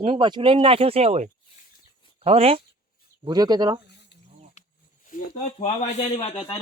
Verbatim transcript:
નું પાછું લઈને નાખ્યો છે હોય ખબર હે ભૂર્યો કે ચલો એ તો છ વાગ્યાની વાત હતા